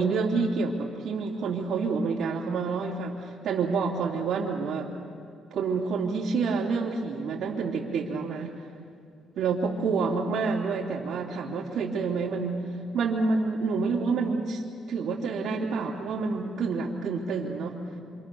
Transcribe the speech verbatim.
มีเรื่องที่เกี่ยวกับที่มีคนที่เขาอยู่อเมริกา แล้วเขามาเล่าให้ฟัง แต่หนูบอกก่อนเลยว่า หนูอะเป็นคนที่เชื่อเรื่องผีมาตั้งแต่เด็ก ๆ แล้วนะ แล้วก็กลัวมาก ๆ ด้วย แต่ว่าถามว่าเคยเจอไหม มัน มัน มัน หนูไม่รู้ว่ามัน ช ถือว่าเจอได้หรือเปล่า เพราะว่ามันกึ่งหลับกึ่งตื่นเนาะ